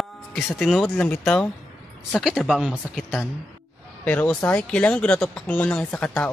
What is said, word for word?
Kisa tinuod lang bitaw, sakit ba ang masakitan? Pero usahay, kailangan ko na ito pakungunang isa ka tao.